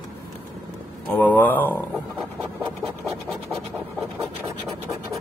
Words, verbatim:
On va voir.